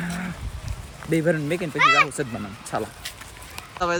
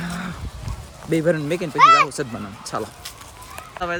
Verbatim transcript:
બે ભરીને મેકીને પછી આવું સદમાન ચાલો હવે